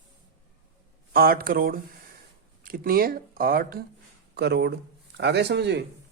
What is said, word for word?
आठ करोड़, कितनी है? आठ करोड़। आ गए समझ में?